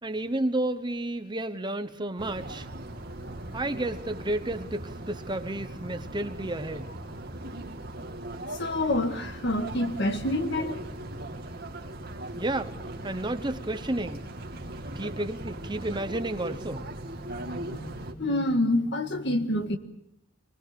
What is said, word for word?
And even though we, we have learned so much, I guess the greatest dis- discoveries may still be ahead. So, uh, keep questioning then. Yeah, and not just questioning, keep, keep imagining also. Hmm. Also keep looking.